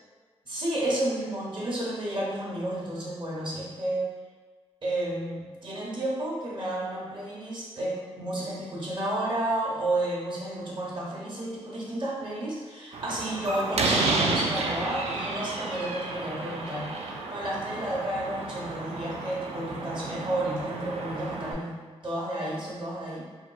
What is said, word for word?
Sí, eso mismo. Yo le suelo pedir a mis amigos, entonces, bueno, si es que em, tienen tiempo, que me hagan una playlist de música que escuchen ahora o de música que escuchen cuando están felices, tipo distintas playlists. Así yo voy conociendo música nueva y en eso también te quería preguntar. Me hablaste de la década de los ochenta, dirías que tipo tus canciones favoritas, entre comillas, están todas de ahí, son todas de ahí.